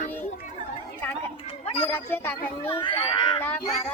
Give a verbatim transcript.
काका काकांनी